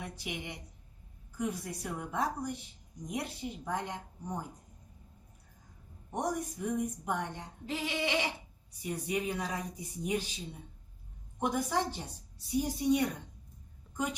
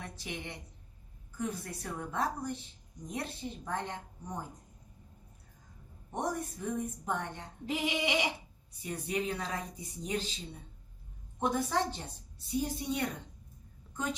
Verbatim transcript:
Челядь, кырзый баблыш, нершиш Баля мойт. Олис вылис Баля, бе, силзевью нарадитис нершина. Кода саджас, сия синера.